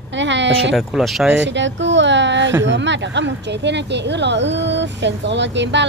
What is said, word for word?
Sẽ là cô là sai. Sẽ là cô vừa mà đã có một chị thế này chị ứ lo ứ chuyển số lo chị ba